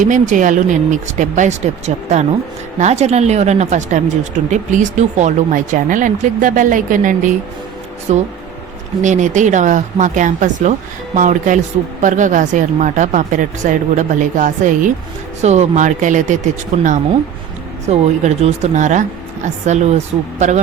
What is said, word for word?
ఏమేం చేయాలో నేను మీకు స్టెప్ బై స్టెప్ చెప్తాను. నా ఛానల్ని ఎవరైనా ఫస్ట్ టైం చూస్తుంటే please do follow my channel and click the bell icon అండి. సో నేనైతే ఇక్కడ మా క్యాంపస్లో మామిడికాయలు సూపర్గా కాసాయి అనమాట. మా పెరట్ సైడ్ కూడా భలే కాసాయి. సో మామిడికాయలు అయితే తెచ్చుకున్నాము. సో ఇక్కడ చూస్తున్నారా, అస్సలు సూపర్గా